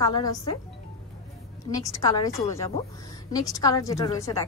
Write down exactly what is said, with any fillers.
Colour আছে, next কালারে চলে যাব। নেক্সট কালার যেটা রয়েছে